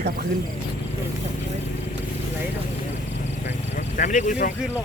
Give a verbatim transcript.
กลับคืนไหลลงแต่ไม่ได้คุยสองคืนหรอก